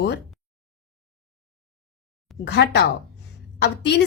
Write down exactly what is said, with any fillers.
और घटाओ। अब तीन